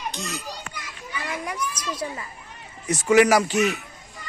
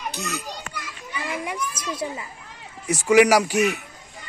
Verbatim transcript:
কি? আমার নাম সুজনা। স্কুলের নাম কি?